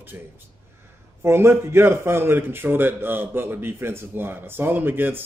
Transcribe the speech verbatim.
teams. For Olympia, you got to find a way to control that uh, Butler defensive line. I saw them against